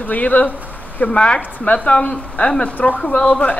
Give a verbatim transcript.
geleden gemaakt met dan eh, met troggenwelven